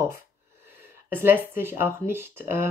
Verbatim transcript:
auf. Es lässt sich auch nicht äh,